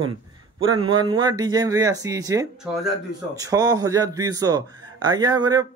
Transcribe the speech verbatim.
पूरा नुआ नुआ डिजाइन रे आसी छे छह हजार दुई सौ छह हजार दुई सौ आज्ञा घरे